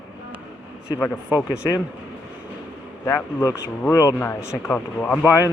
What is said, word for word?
See if I can focus in. That looks real nice and comfortable. I'm buying